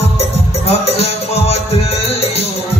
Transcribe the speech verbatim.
hak yang bawa teriyung